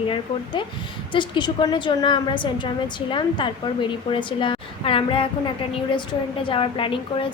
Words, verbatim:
Dinner করতে। Just কিছুক্ষণের জন্য আমরা সেন্ট্রামে ছিলাম, তারপর বেরিয়ে পড়েছিলাম। আর আমরা এখন একটা নিউ রেস্টুরেন্টে যাওয়ার প্ল্যানিং করেছি।